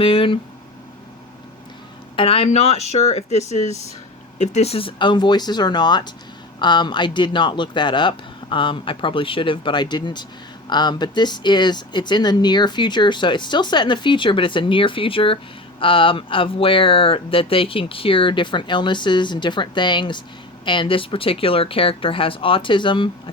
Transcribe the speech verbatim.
Moon. And I'm not sure if this is if this is Own Voices or not. Um, I did not look that up. Um, I probably should have, but I didn't. Um, but this is, it's in the near future, so it's still set in the future, but it's a near future um, of where that they can cure different illnesses and different things. And this particular character has autism.